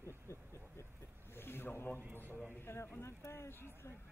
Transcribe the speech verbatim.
Alors on n'a pas juste la